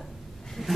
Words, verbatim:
(no speech)